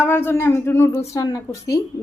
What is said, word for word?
খাবার জন্য আমি একটু নুডলস রান্না করছি।